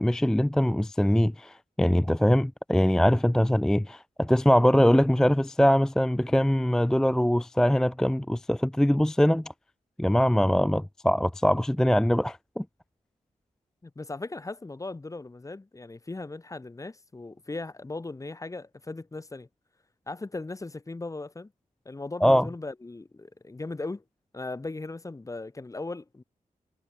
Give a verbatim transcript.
مش اللي انت مستنيه. يعني انت فاهم، يعني عارف انت مثلا ايه، هتسمع بره يقول لك مش عارف الساعة مثلا بكام دولار، والساعة هنا بكام، والساعة، فانت تيجي تبص هنا، يا جماعة ما ما ما تصع- ما تصعبوش الدنيا علينا بقى. بس على فكره انا حاسس موضوع الدولار لما زاد يعني فيها منحه للناس، وفيها برضه ان هي حاجه فادت ناس تانية. عارف انت الناس اللي ساكنين بره بقى فاهم، الموضوع بالنسبه اه. لهم بقى ال- جامد قوي. انا باجي هنا مثلا ب... كان الاول